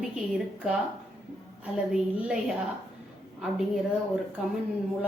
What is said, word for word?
நம்பிக்கை இருக்கா அல்லது இல்லையா அப்படிங்கிறத ஒரு கமெண்ட் மூலம்